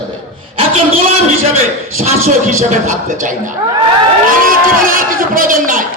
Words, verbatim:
একজন গোলাম হিসেবে, শাসক হিসেবে থাকতে চাই না। আমার জীবনে আর কিছু প্রয়োজন নাই।